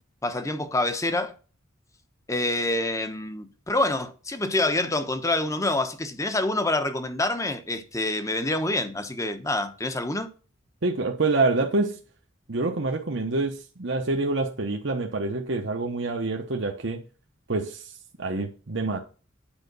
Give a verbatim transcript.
pasatiempos cabecera. Eh, pero bueno, siempre estoy abierto a encontrar alguno nuevo, así que si tenés alguno para recomendarme, este, me vendría muy bien. Así que nada, ¿tenés alguno? Sí, claro, pues la verdad, pues yo lo que más recomiendo es las series o las películas, me parece que es algo muy abierto, ya que pues hay demás